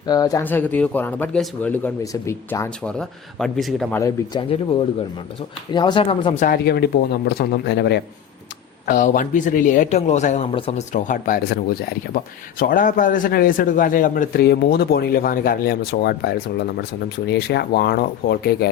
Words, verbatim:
Chance ഒക്കെ തീരെ കുറവാണ്. But guys world government is A big chance for the one piece കിട്ടാൻ വളരെ ബിഗ് ചാൻസ് ആയിട്ട് വേൾഡ് ഗവൺമെൻറ്. സോ ഇനി അവസാനം നമ്മൾ സംസാരിക്കാൻ വേണ്ടി പോകും നമ്മുടെ സ്വന്തം എന്താ പറയുക വൺ പീസ് റിലി ഏറ്റവും ക്ലോസ് ആയത് നമ്മുടെ സ്വന്തം സ്ട്രോ ഹാർട്ട് പൈററ്റ്സിനെ കുറിച്ചായിരിക്കും. അപ്പോൾ സ്ട്രോ ഹാർട്ട് പൈററ്റ്സിനെ കേസ് എടുക്കുകയാണെങ്കിൽ നമ്മുടെ ത്രീ മൂന്ന് പോണിയിലെ ഫാൻ കാരണം നമ്മൾ സ്ട്രോ ഹാർട്ട് പൈററ്റ്സിനുള്ള നമ്മുടെ സ്വന്തം സുനേഷ്യ, വാണോ, ഫോൾക്കെ